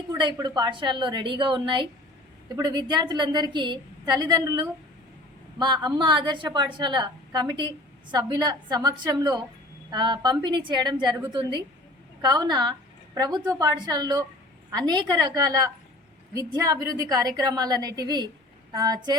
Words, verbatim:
కూడా ఇప్పుడు పాఠశాలలో రెడీగా ఉన్నాయి. ఇప్పుడు విద్యార్థులందరికీ తల్లిదండ్రులు మా అమ్మ ఆదర్శ పాఠశాల కమిటీ సభ్యుల సమక్షంలో పంపిణీ చేయడం జరుగుతుంది. కావున ప్రభుత్వ పాఠశాలలో అనేక రకాల విద్యా అభివృద్ధి కార్యక్రమాలు అనేటివి